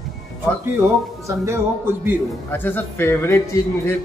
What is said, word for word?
छुट्टी हो, संडे हो, कुछ भी हो। अच्छा सर, फेवरेट चीज मुझे